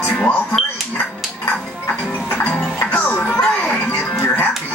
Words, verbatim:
All three. Hooray! If you're happy.